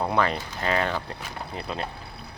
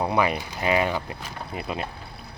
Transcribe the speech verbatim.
ของใหม่แท้นะครับเนี่ยนี่ตัวเนี้ย